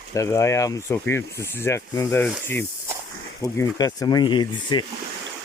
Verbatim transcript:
Tabii ayağımı sokayım, su sıcaklığını da ölçeyim. Bugün Kasım'ın yedisi.